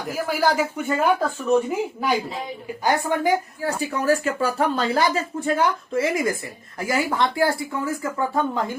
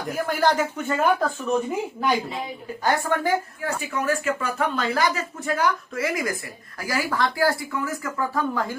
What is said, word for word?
ये महिला अध्यक्ष पूछेगा तो सरोजनी नायडू। ऐसा समझ में राष्ट्रीय कांग्रेस के प्रथम महिला अध्यक्ष पूछेगा तो एनी वे से यही भारतीय राष्ट्रीय कांग्रेस के प्रथम महिला